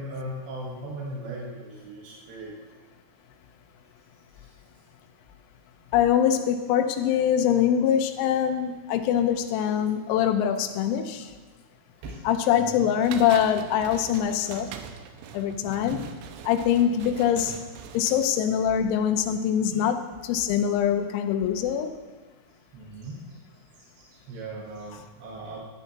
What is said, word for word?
Uh, how, how many languages do you speak? I only speak Portuguese and English, and I can understand a little bit of Spanish. I've tried to learn, but I also mess up every time. I think because it's so similar, then when something's not too similar, we kind of lose it. Hmm. Yeah, uh, uh,